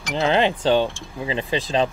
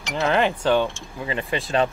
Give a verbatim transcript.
All right, so we're going to fish it out